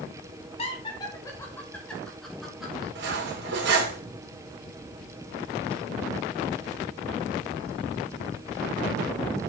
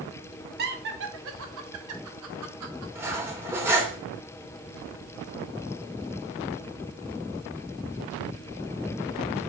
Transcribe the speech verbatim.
(no speech)